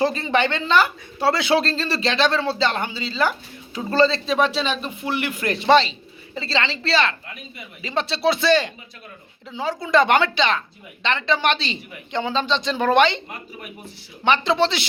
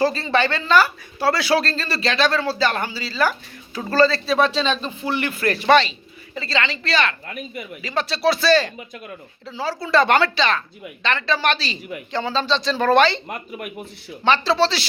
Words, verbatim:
Shocking বাইবেন না, তবে shocking কিন্তু গেটআপের মধ্যে আলহামদুলিল্লাহ। টুটগুলো দেখতে পাচ্ছেন একদম ফুললি ফ্রেশ ভাই। এটা কি রানিং পেয়ার? রানিং পেয়ার ভাই। ডিম বাচ্চা করছে? ডিম বাচ্চা করানো। এটা নর কোনটা? বামেরটা? জি ভাই। ডানেরটা মাদি? জি ভাই। কেমন দাম চাচ্ছেন বড় ভাই? মাত্র ভাই পঁচিশশো। মাত্র পঁচিশশো।